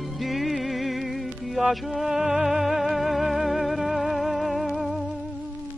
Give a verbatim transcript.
di piacere.